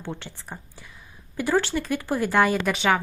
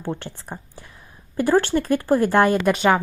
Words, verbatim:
Бучацька. Підручник відповідає державним